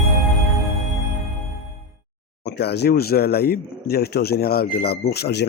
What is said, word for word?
Aziz Laïb, directeur général de la Bourse algérienne